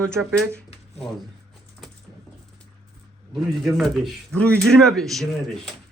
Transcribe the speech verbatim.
Ölçek bek. Hazır. Bunu yigirma besh. Bu yigirma besh. yigirma besh.